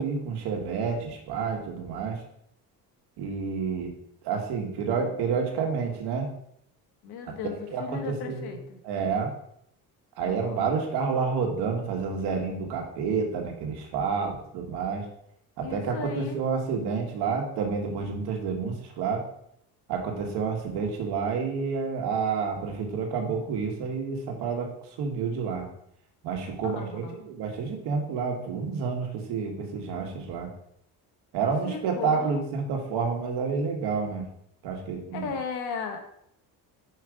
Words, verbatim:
ali com Chevette, Spa e tudo mais. E assim, periodicamente, né? Meu Até Deus, o que que filho da aconteceu. prefeita. É. Aí eram vários carros lá rodando, fazendo zerinho do capeta, né? Que eles falam e tudo mais. Até que Isso aconteceu um aí. acidente lá, também depois de muitas denúncias, claro. Aconteceu um acidente lá e a prefeitura acabou com isso, aí essa parada sumiu de lá. Mas ficou bastante, Aham. bastante tempo lá, por uns anos com, esse, com esses rachas lá. Era um espetáculo Ficou. de certa forma, mas era legal, né? Acho que. É,